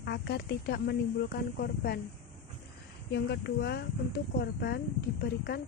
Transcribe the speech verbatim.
agar tidak menimbulkan korban. Yang kedua, untuk korban diberikan